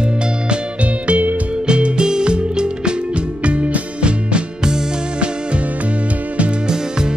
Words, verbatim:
(no speech)